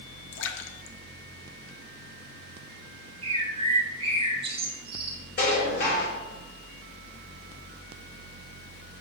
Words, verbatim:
(no speech)